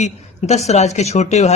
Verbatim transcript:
दस राज के छोटे भाई